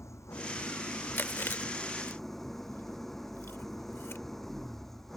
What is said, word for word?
(no speech)